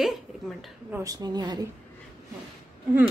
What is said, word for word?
एक मिनट, रोशनी नहीं आ रही। हम्म